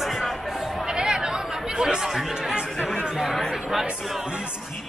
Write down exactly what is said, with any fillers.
Please keep